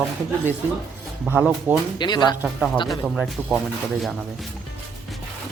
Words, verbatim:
সবথেকে বেশি ভালো কোন প্লাস্টারটা হবে তোমরা একটু কমেন্ট করে জানাবে।